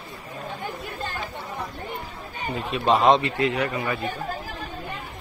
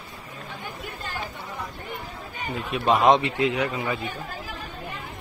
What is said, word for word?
देखिए बहाव भी तेज है गंगा जी का।